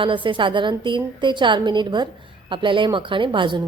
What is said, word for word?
छान असे साधारण तीन ते चार मिनिटभर आपल्याला हे मखाणे भाजून